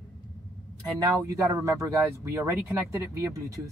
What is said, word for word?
And now you got to remember, guys, we already connected it via Bluetooth.